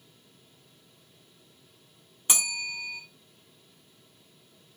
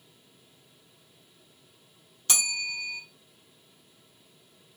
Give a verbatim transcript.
(no speech)